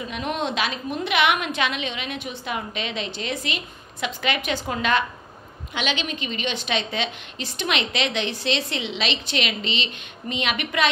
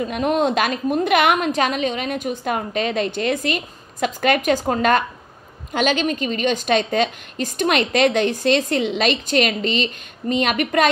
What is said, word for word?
నేను దానికి ముందర మన ఛానల్ ఎవరైనా చూస్తూ ఉంటే దయచేసి సబ్స్క్రైబ్ చేసుకోండి. అలాగే మీకు ఈ వీడియో ఇష్టమైతే ఇష్టమైతే దయచేసి లైక్ చేయండి. మీ అభిప్రాయం